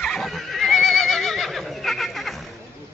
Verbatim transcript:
(no speech)